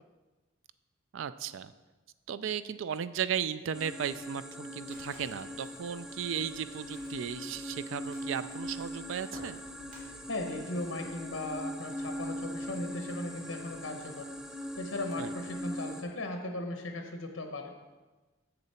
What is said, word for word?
আচ্ছা। তবে কিন্তু অনেক জায়গায় ইন্টারনেট বা স্মার্টফোন কিন্তু থাকে না। তখন কি এই যে প্রযুক্তি এই শে শেখানোর কি আর কোন সহজ উপায় আছে? হ্যাঁ, রেডিও, মাইকিং বা আপনার ছাপানো ছবি সহ নির্দেশিকানা কিন্তু এখনো কার্যকর। এছাড়া মাঠ হুম। প্রশিক্ষণ চালু থাকলে হাতে কলমে শেখার সুযোগটাও বাড়ে।